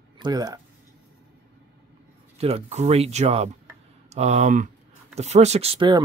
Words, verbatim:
Look at that. Did a great job. Um, the first experiment